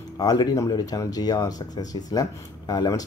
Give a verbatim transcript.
already நம்மளுடைய channel GR success ஸ்டோரீஸில் eleventh